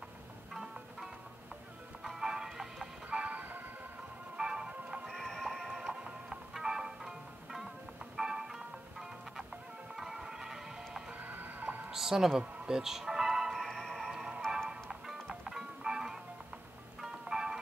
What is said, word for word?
Son of a bitch.